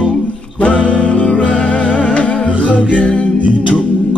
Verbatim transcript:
Well, again he took